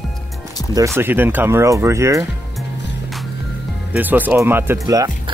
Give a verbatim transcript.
There's a hidden camera over here. This was all matted black.